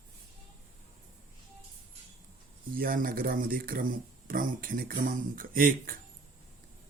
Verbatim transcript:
या नगरामध्ये क्रम प्रामुख्याने क्रमांक एक